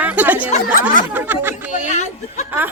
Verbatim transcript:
Kalenda.